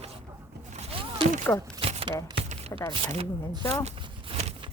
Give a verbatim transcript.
힘껏 네, 페달을 달리면서